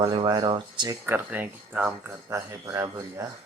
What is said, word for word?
वाले वायर और चेक करते हैं कि काम करता है बराबर या